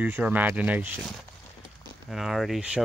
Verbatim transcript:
Use your imagination. And I already showed